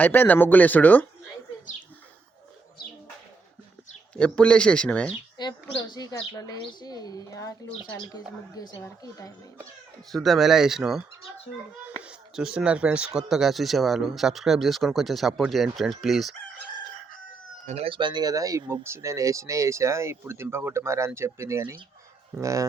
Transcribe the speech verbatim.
అయిపోయిందా ముగ్గులు వేసుడు? ఎప్పుడు లేచేసినవే? ఎప్పుడు చీకట్లో లేచి ఆకులు చలికేసి ముగ్గేసే వరకు ఈ టైం అయింది. చూద్దాం ఎలా వేసినావు. చూస్తున్నారు ఫ్రెండ్స్, కొత్తగా చూసేవాళ్ళు సబ్స్క్రైబ్ చేసుకొని కొంచెం సపోర్ట్ చేయండి ఫ్రెండ్స్ ప్లీజ్. మంగళేష్ బంది కదా, ఈ ముగ్స్ నేను వేసినే వేసా, ఇప్పుడు దింపకుంటే మరి అని చెప్పింది కానీ